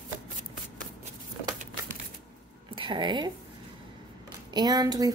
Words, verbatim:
Okay. And we've